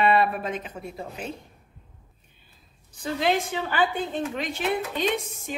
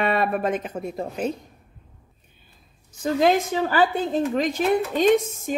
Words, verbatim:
Uh, babalik ako dito, okay? So guys, yung ating ingredient is